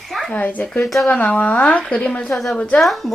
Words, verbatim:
자, 이제 글자가 나와. 그림을 찾아보자.